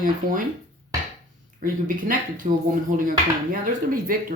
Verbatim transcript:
a coin. Or you could be connected to a woman holding a coin. Yeah, there's going to be victory.